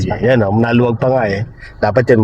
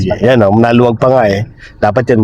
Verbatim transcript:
Yan o, naluwag pa nga eh. Dapat yan